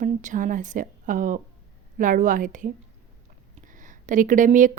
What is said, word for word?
पण छान असे लाडू आहेत हे. तर इकडे मी एक